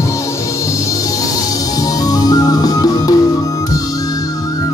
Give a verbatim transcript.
(no speech)